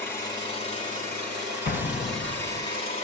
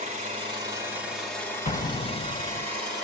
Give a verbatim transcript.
(no speech)